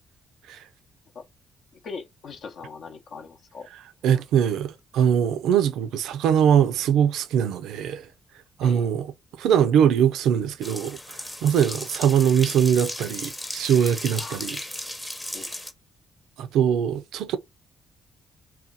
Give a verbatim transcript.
あ、逆に藤田さんは何かありますか？えっとね、あの、同じく僕、魚はすごく好きなので、あええ。の、普段料理よくするんですけど、まさにあの、サバの味噌煮だったり、塩焼きだったり、あ、ええ。あと、ちょっと